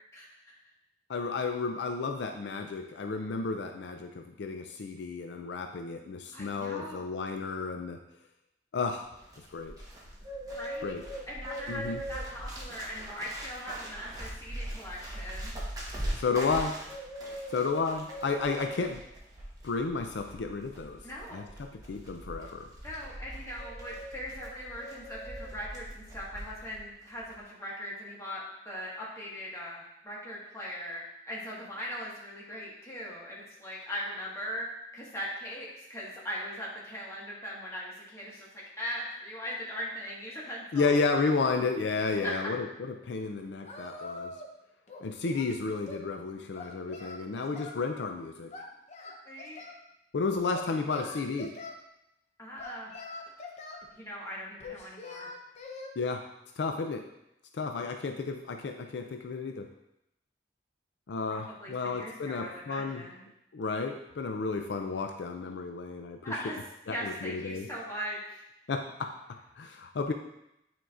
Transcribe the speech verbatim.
I I rem I love that magic. I remember that magic of getting a CD and unwrapping it and the I smell of the know. liner and the ugh, that's great. Right? Great. I never thought they Mhm. were that popular anymore. I still have a massive C D collection. So do I. So do I. I, I, I can't bring myself to get rid of those. No. I have to keep them forever. No, and you know, with, there's a reversions of different records and stuff. My husband has a bunch of records and he bought the updated uh, record player. And so the vinyl is really great too. And it's like, I remember cassette tapes because I was at the tail end of them when I was a kid. So it's like, eh, rewind the darn thing, use a pencil. Yeah, yeah, rewind it. Yeah, yeah. What a, what a pain in the neck that was. And C Ds really did revolutionize everything. And now we just rent our music. Right? When was the last time you bought a C D? Uh, you know, I don't even know anymore. Yeah, it's tough, isn't it? It's tough. I, I can't think of I can't I can't think of it either. Uh, Probably well, ten it's years been ago, I a would fun, imagine. right? It's been a really fun walk down memory lane. I appreciate Yes, that yes, with thank you me. so much. Hope you